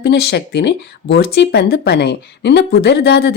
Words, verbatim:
ನೆನಪಿನ ಶಕ್ತಿನಿ ಬೋಡ್ಚಿ ಪಂದ್ ಪನಯೆ ನಿನ್ನ ಪುದರ್ದಾದ